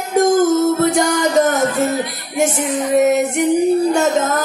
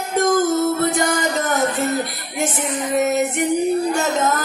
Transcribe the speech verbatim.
डूब जागा फिर ये सिर्रे जिंदगा